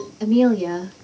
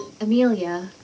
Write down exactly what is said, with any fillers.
Amelia